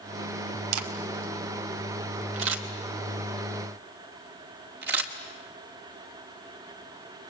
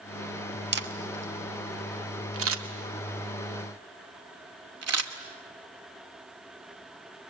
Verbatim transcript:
(no speech)